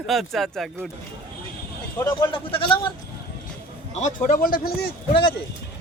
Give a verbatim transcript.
আচ্ছা আচ্ছা গুড। ছোট বলটা ফুটে গেল আমার, আমার ছোট বলটা ফেলে দিয়ে পড়ে গেছে।